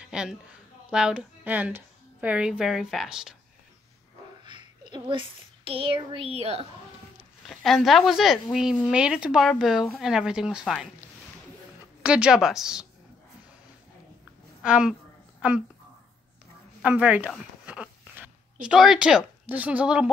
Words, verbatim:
and loud and very, very fast. It was scary. And that was it. We made it to Baraboo, and everything was fine. Good job, us. Um, I'm, I'm very dumb. Story two. This one's a little more